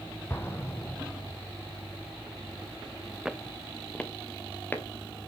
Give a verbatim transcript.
(no speech)